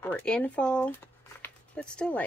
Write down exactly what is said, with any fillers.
we're in fall, but still like